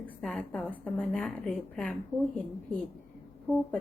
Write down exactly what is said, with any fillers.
ศึกษาต่อสมณะหรือพราหมณ์ผู้เห็นผิดผู้ป